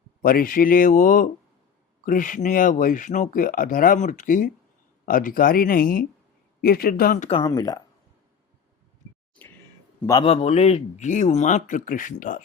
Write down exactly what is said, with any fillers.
पर इसीलिए वो कृष्ण या वैष्णव के अधरामृत की अधिकारी नहीं, ये सिद्धांत कहाँ मिला? बाबा बोले जीव मात्र कृष्णदास।